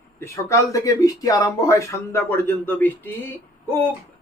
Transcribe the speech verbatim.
সকাল থেকে বৃষ্টি আরম্ভ হয়, সন্ধ্যা পর্যন্ত বৃষ্টি খুব